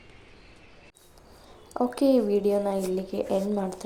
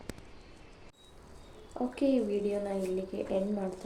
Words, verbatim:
Okay, ಈ ವಿಡಿಯೋನ ಇಲ್ಲಿಗೆ ಎಂಡ್ ಮಾಡ್ತೀನಿ.